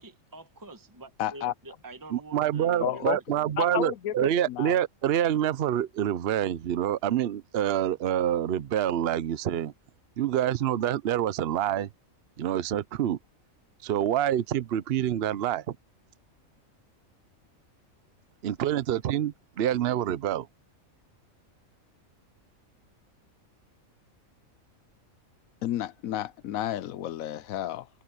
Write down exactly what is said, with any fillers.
Of course, but I, I, I don't want my brother, uh, my, my brother, real, real, real never revenge. You know, I mean, uh, uh, rebel, like you say. You guys know that that was a lie. You know, it's not true. So why you keep repeating that lie? In twenty thirteen, real never rebelled. Na, na, Nile will uh, hell.